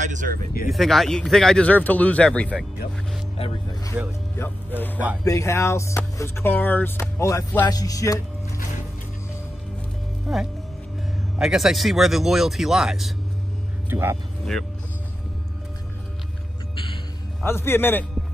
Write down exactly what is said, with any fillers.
I deserve it. Yeah. You think I you think I deserve to lose everything? Yep. Everything. Really. Yep. Really. Why? That big house, those cars, all that flashy shit. All right. I guess I see where the loyalty lies. Do hop. Yep. I'll just be a minute.